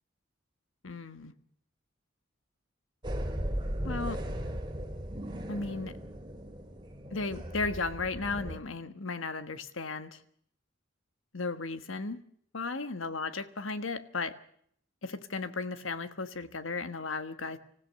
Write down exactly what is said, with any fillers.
Mm. Well, I mean, they they're young right now and they might might not understand the reason why and the logic behind it, but if it's gonna bring the family closer together and allow you guys